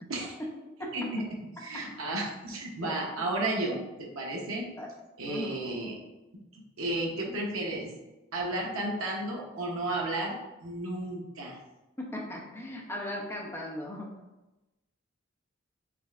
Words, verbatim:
Ah, va, ahora yo, ¿te parece? Dale. Ujú. Eh, eh, ¿qué prefieres? ¿Hablar cantando o no hablar nunca? Hablar cantando.